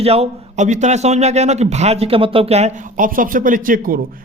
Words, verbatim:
जाओ। अब इतना समझ में आ गया ना कि भाज्य का मतलब क्या है। अब सबसे पहले चेक करो